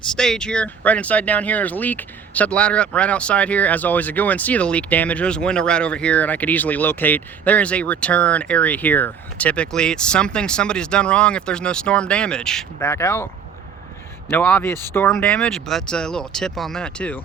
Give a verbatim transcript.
stage here, right inside down here, there's a leak. Set the ladder up right outside here. As always, I go and see the leak damage. There's a window right over here, and I could easily locate. There is a return area here. Typically, it's something somebody's done wrong if there's no storm damage. Back out. No obvious storm damage, but a little tip on that too.